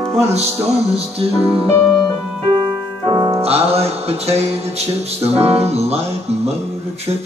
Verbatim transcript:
when the storm is due. I like potato chips, the moonlight, motor trips.